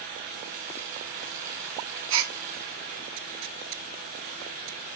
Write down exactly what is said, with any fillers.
(no speech)